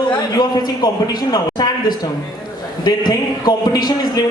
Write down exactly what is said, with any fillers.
You are facing competition now. Understand this term. They think competition is limited.